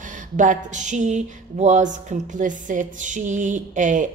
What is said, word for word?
but she was complicit. She uh,